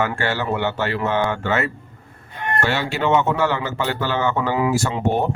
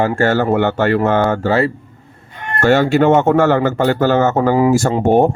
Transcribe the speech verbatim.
Kaya lang wala tayong uh, drive. Kaya ang ginawa ko na lang, nagpalit na lang ako ng isang buo.